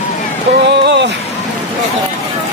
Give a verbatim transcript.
어...